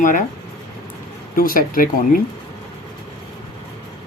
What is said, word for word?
हमारा to sector economy